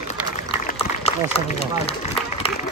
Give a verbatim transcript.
Nossa,